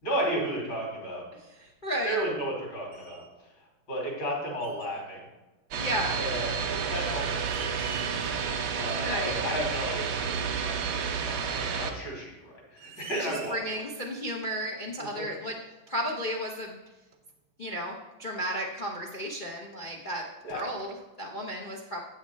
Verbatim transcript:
no idea who they're talking about. Right. They don't know what they're talking about. But it got them all laughing. Yeah. Uh, right. I have no idea. I'm sure she's right. Just bringing some humor into other, what probably was a, you know, dramatic conversation. Like that yeah. girl, that woman was probably